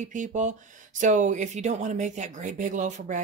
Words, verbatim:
people. So if you don't want to make that great big loaf of bread,